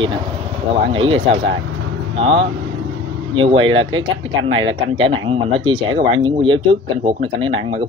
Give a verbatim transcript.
nè, các bạn nghĩ là sao xài. Đó, như quỳ là cái cách canh này là canh trở nặng, mình đã chia sẻ các bạn những video trước, canh phuộc này canh trở nặng mà cái